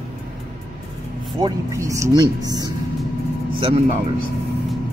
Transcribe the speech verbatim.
forty piece links, seven dollars.